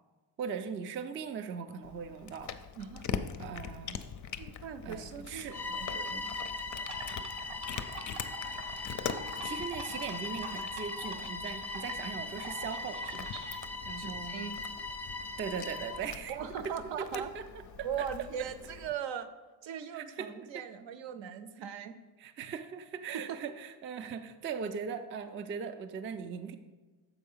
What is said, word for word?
或者是你生病的时候可能会用到。呃，呃是。其实那个洗脸巾那个很接近，你再你再想想，我说是消耗品，纸巾。对对对对对。我天，这个这个又常见，然后又难猜。嗯，对，我觉得，嗯，我觉得，我觉得你应